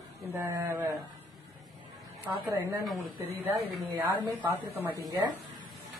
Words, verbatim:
இந்த பாத்திரம் என்னன்னு உங்களுக்கு தெரியுதா? இது நீங்க யாருமே பாத்திருக்க மாட்டீங்க.